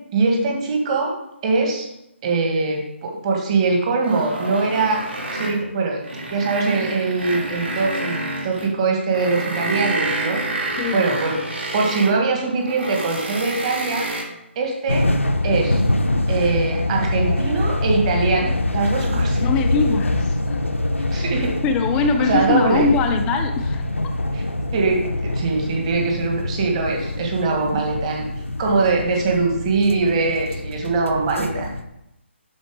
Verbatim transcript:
Y este chico es, eh, po- por si el colmo no era, sí, bueno, ya sabes el, el- el tó- el tópico este de los italianos, ¿no? Sí. Bueno, pues por si no había suficiente con ser de Italia, este es eh, argentino e italiano, las dos cosas. No me digas. Sí. Pero bueno, pero O sea, es una doble. bomba letal. Tiene- sí, sí, tiene que ser un, sí, lo es, es una bomba letal. Como de, de seducir y de, sí, es una bomba letal.